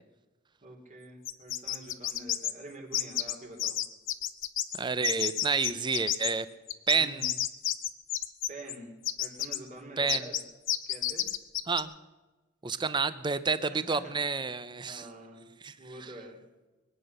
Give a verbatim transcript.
Okay, हर समय जुकाम में रहता है। अरे मेरे को नहीं आ रहा, आप ही बताओ। अरे इतना इजी है। पेन। पेन हर समय जुकाम में रहता पेन। है? कैसे? हाँ, उसका नाक बहता है तभी तो अपने हाँ, वो तो है।